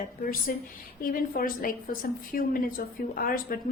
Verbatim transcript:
that person, even for like for some few minutes or few hours, but